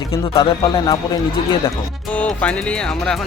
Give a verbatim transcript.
কিন্তু তাদের পাল্লায় না পড়ে নিজে গিয়ে দেখো। তো ফাইনালি আমরা এখন